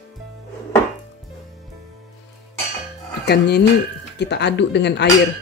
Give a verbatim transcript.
Ikannya ini kita aduk dengan air.